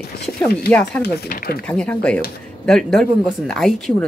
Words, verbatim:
십 평 이하 사는 건 당연한 거예요. 넓, 넓은 것은 아이 키우는